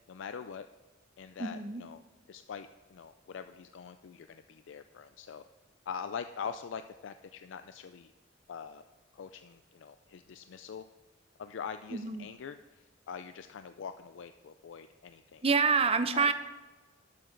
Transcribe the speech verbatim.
no matter what, and that, you Mhm. know, despite, you know, whatever he's going through, you're gonna be there for him. So I I like I also like the fact that you're not necessarily uh, approaching, you know, his dismissal of your ideas in Mhm. anger. Uh, you're just kind of walking away to avoid anything Yeah, I'm trying. traumatic.